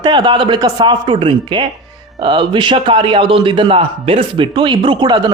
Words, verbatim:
ಮತ್ತು ಅದಾದ ಬಳಿಕ ಸಾಫ್ಟ್ ಡ್ರಿಂಕ್ಗೆ ವಿಷಕಾರಿ ಯಾವುದೋ ಒಂದು ಇದನ್ನು ಬೆರೆಸಿಬಿಟ್ಟು ಇಬ್ಬರು ಕೂಡ ಅದನ್ನು